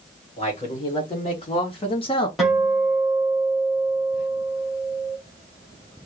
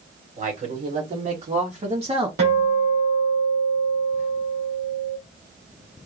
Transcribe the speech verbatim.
Why couldn't he let them make cloth for themselves?